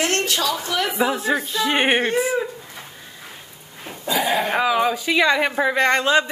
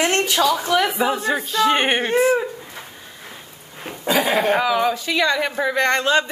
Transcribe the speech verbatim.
Spinning chocolate. Those, Those are, are so cute. cute. Oh, she got him perfect. I love this.